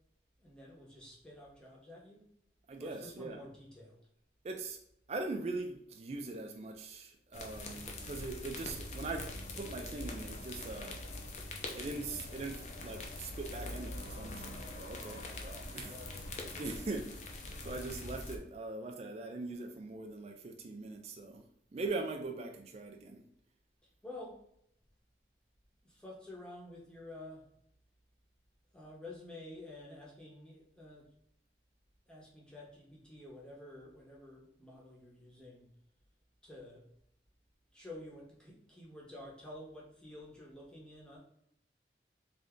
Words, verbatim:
and then it will just spit out jobs at you? I guess, yeah. More detailed? It's, I didn't really use it as much, because um, it, it just, when I put my thing in it, it just, uh, it didn't, it didn't, like, spit back anything. So, okay. So I just left it, uh, left it at that. I didn't use it for more than, like, fifteen minutes, so maybe I might go back and try it again. Well, futz around with your uh, uh, resume and asking uh, asking ChatGPT or whatever whatever model you're using to show you what the key keywords are. Tell it what field you're looking in on,